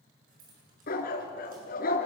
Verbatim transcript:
(no speech)